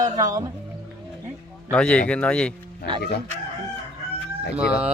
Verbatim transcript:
Nói gì, nói gì? Nói gì con? Nói gì con?